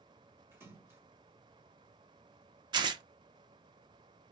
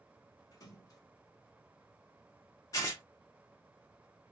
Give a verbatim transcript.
(no speech)